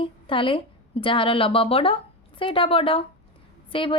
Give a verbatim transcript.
ताले जार लब बड़ सेटा बड़ से